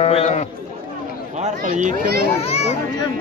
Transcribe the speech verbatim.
Vuela.